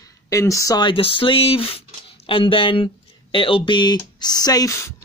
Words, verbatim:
inside the sleeve, and then it'll be safe